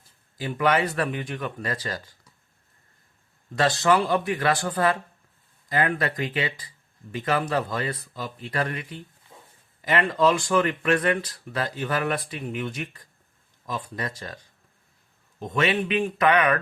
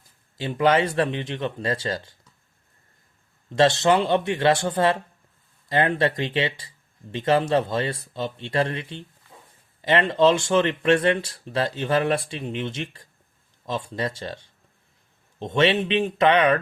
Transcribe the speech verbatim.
implies the music of nature. The song of the grasshopper and the cricket become the voice of eternity and also represent the everlasting music of nature. When being tired